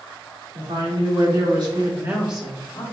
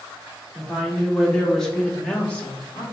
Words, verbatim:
And finally, where there was good housing,